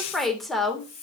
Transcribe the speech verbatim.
Afraid so.